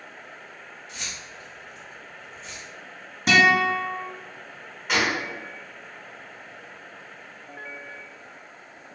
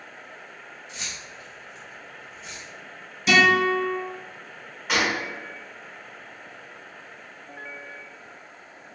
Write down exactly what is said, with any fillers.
(no speech)